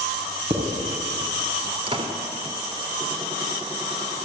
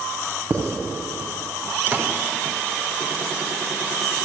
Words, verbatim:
(no speech)